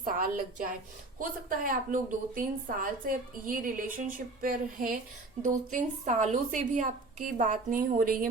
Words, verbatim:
साल लग जाए। हो सकता है आप लोग दो तीन साल से ये रिलेशनशिप पर हैं, दो तीन सालों से भी आपकी बात नहीं हो रही है,